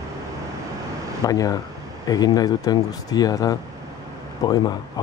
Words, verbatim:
Baina egin nahi duten guztia da poema